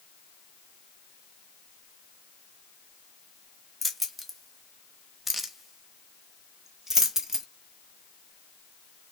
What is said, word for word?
(no speech)